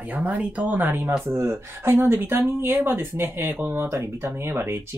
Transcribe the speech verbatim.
誤りとなります。はい、なのでビタミン A はですね、えー、このあたりビタミン A はレチ